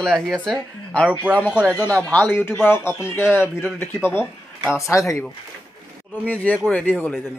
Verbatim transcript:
আহি আছে আৰু পৰামৰ্শত এজন ভাল ইউটিউবাৰক আপোনালোকে ভিডিঅ'টো দেখি পাব চাই থাকিব তুমি যিহেতু ৰেডি হৈ গ'ল এইজনী